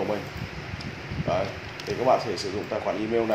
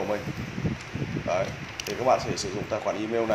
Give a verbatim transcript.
của mình. Đấy, thì các bạn có thể sử dụng tài khoản email này